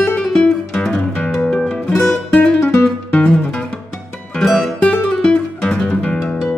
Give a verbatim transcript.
(no speech)